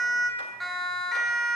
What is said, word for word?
(no speech)